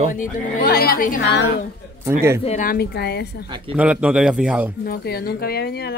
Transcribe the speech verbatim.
Bonito, no me había fijado. ¿En qué? Cerámica esa. No, la, no te había fijado. No, que yo nunca había venido a la